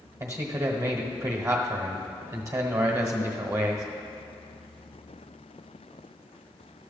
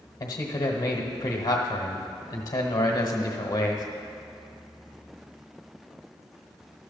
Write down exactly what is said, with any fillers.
And she could have made it pretty hot for him, in ten or a dozen different ways.